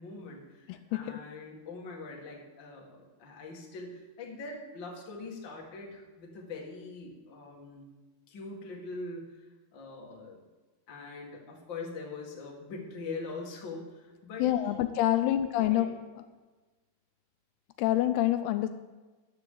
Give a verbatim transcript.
moment. And oh my god, like uh, I still like their love story started with a very um, cute little uh, and of course there was a betrayal also, but Yeah, but Caroline kind of Caroline kind of under